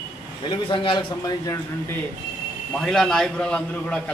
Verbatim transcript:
వెలుగు సంఘాలకు సంబంధించినటువంటి మహిళా నాయకురాలందరూ కూడా